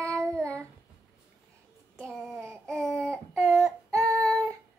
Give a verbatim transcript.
la la.